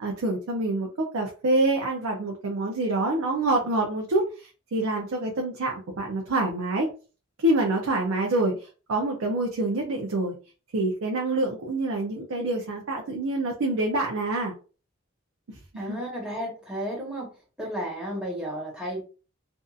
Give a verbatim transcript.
à, thưởng cho mình một cốc cà phê, ăn vặt một cái món gì đó nó ngọt ngọt một chút thì làm cho cái tâm trạng của bạn nó thoải mái. Khi mà nó thoải mái rồi, có một cái môi trường nhất định rồi thì cái năng lượng cũng như là những cái điều sáng tạo tự nhiên nó tìm đến bạn à. À, ra thế, đúng hông? Tức là á bây giờ là thay